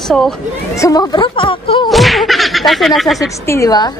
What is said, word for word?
So, sumobra pa ako. Kasi nasa sixty, di ba?